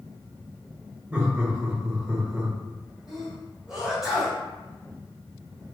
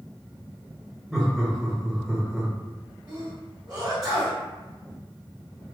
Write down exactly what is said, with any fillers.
(no speech)